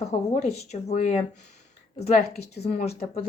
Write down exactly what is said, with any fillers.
говорить, що ви з легкістю зможете